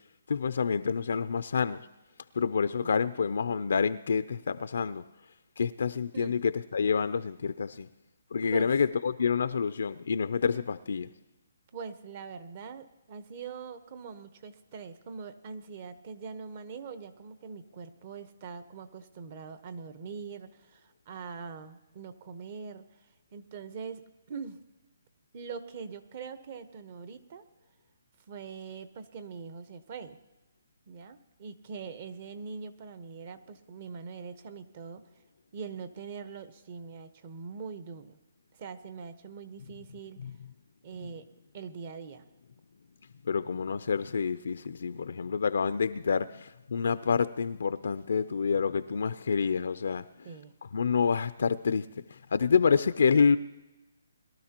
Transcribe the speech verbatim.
tus pensamientos no sean los más sanos. Pero por eso, Karen, podemos ahondar en qué te está pasando, qué estás sintiendo y qué te está llevando a sentirte así. Porque créeme que Pues, todo tiene una solución y no es meterse pastillas. pues la verdad ha sido como mucho estrés, como ansiedad que ya no manejo, ya como que mi cuerpo está como acostumbrado a no dormir, a no comer. Entonces, lo que yo creo que detonó ahorita fue pues que mi hijo se fue, ¿ya? Y que ese niño para mí era pues mi mano derecha, mi todo, y el no tenerlo sí me ha hecho muy duro. O sea, se me ha hecho muy difícil eh, el día a día. Pero cómo no hacerse difícil, si por ejemplo te acaban de quitar una parte importante de tu vida, lo que tú más querías, o sea, Sí. ¿cómo no vas a estar triste? ¿A ti te parece que es el